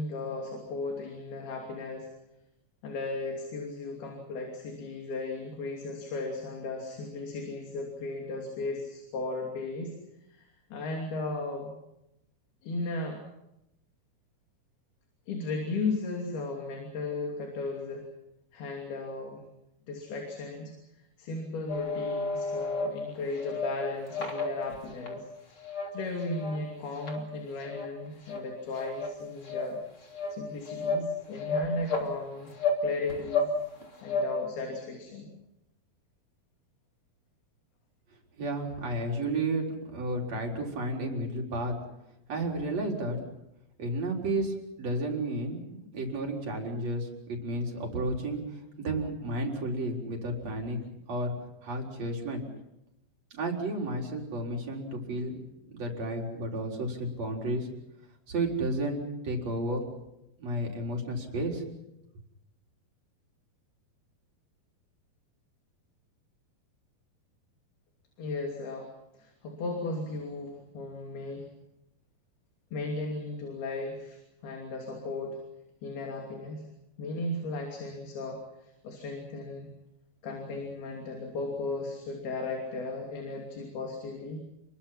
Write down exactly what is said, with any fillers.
uh, support inner happiness, and uh, exclusive complexities uh, increases stress, and uh, simplicities uh, create a space for peace. And uh, in uh, it reduces uh, mental clutters and uh, distractions. Simple routines uh, encourage a balance and inner happiness. Thrive in a calm environment and a choice in the simplicities, enhance uh, clarity and uh, satisfaction. Yeah, I actually uh, try to find a middle path. I have realized that inner peace doesn't mean ignoring challenges, it means approaching them mindfully without panic or harsh judgment. I give myself permission to feel the drive but also set boundaries so it doesn't take over my emotional space. Yes, uh, a purpose give uh, may maintaining to life and uh, support inner happiness. Meaningful actions uh, strengthen containment and the purpose to direct uh, energy positively.